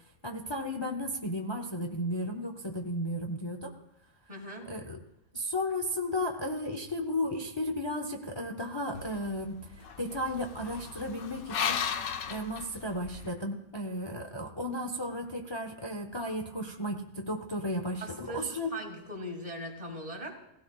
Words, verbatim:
Yani Tanrı'yı ben nasıl bileyim, varsa da bilmiyorum, yoksa da bilmiyorum diyordum. Hı hı. E, sonrasında e, işte bu işleri birazcık e, daha e, detaylı araştırabilmek için e, master'a başladım. E, ondan sonra tekrar e, gayet hoşuma gitti, doktoraya başladım. Master o sırada, hangi konu üzerine tam olarak?